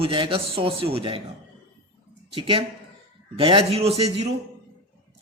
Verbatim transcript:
हो जाएगा, सौ से हो जाएगा। ठीक है, गया जीरो से जीरो,